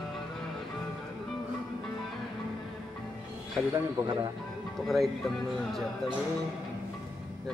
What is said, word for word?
खाली दामी पोखरा पोखरा एकदम हुन्छ एकदमै